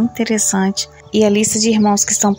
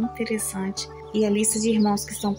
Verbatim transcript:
interessante. E a lista de irmãos que estão